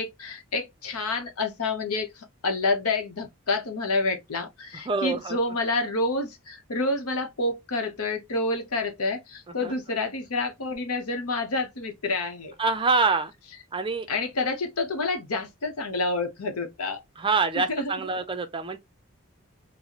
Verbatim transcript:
एक एक छान असा म्हणजे एक आल्हाददायक धक्का तुम्हाला भेटला, हो, की हो, जो हो. मला रोज, रोज मला पोक करतोय, ट्रोल करतोय, हं, तो हं, हं. दुसरा-तिसरा कोणी नसून माझाच मित्र आहे. अ, हां. आणि आणि कदाचित तो तुम्हाला जास्त चांगला ओळखत होता. हां, जास्त चांगला ओळखत होता. मग